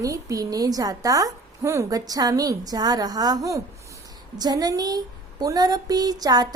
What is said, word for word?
पानी पीने जाता हूँ, गच्छामि जा रहा हूँ। जननी पुनरपि चाता